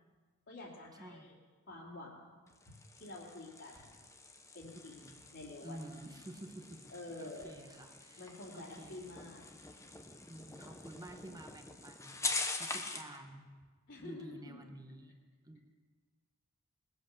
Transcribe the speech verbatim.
ก็อยากจะให้ความหวังที่เราคุยกันเป็นจริงในเร็ววันนี้เออโอเคค่ะมันคงจะแฮปปี้มากขอบคุณมากที่มาแบ่งปันประสบการณ์ดีๆในวันนี้